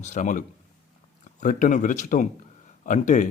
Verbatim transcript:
శ్రమలు. రొట్టెను విరచటం అంటే